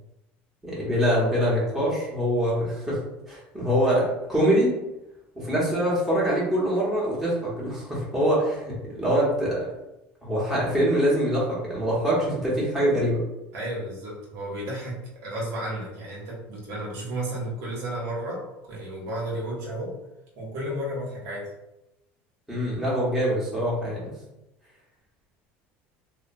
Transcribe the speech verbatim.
يعني بلا بلا نقاش هو هو كوميدي، وفي نفس الوقت تتفرج عليه كل مرة وتضحك. هو لو انت، هو ح- فيلم لازم يضحك، يعني ما ضحكش انت فيك حاجة غريبة. ايوه بالظبط، هو بيضحك غصب عنك يعني. انت بت... انا بشوفه مثلا كل سنه مره يعني، وبقعد ريواتش اهو، وكل مره بضحك عادي. امم لا هو جامد الصراحة يعني.